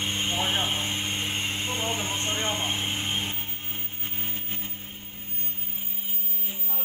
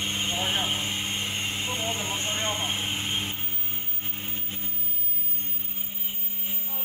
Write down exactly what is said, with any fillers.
保养吗？不懂怎么烧料吗？